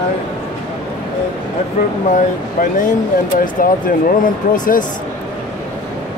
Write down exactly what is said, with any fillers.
I, uh, I've written my, my name and I start the enrollment process.